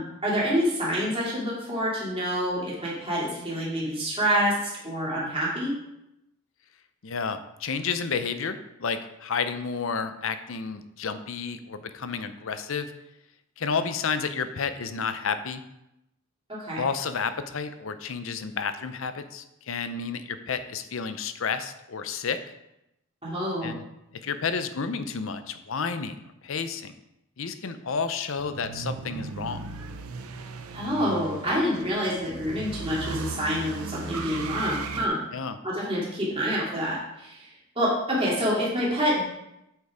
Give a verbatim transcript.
Are there any signs I should look for to know if my pet is feeling maybe stressed or unhappy? Yeah, changes in behavior, like hiding more, acting jumpy, or becoming aggressive, can all be signs that your pet is not happy. Okay. Loss of appetite or changes in bathroom habits can mean that your pet is feeling stressed or sick. Oh, And if your pet is grooming too much, whining, or pacing, these can all show that something is wrong. oh, I didn't realize that grooming too much was a sign of something being wrong. Huh. Yeah. I'll definitely have to keep an eye out for that. Well, okay, so if my pet